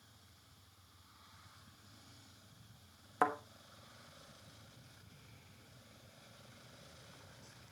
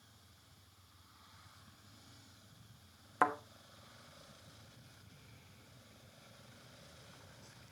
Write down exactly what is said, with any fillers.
(no speech)